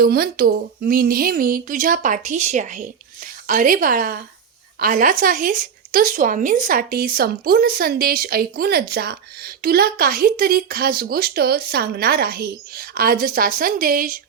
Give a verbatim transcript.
तो म्हणतो, मी नेहमी तुझ्या पाठीशी आहे. अरे बाळा, आलाच आहेस तर स्वामींसाठी संपूर्ण संदेश ऐकूनच जा. तुला काहीतरी खास गोष्ट सांगणार आहे. आजचा संदेश